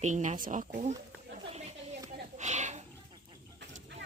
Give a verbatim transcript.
ting na. So ako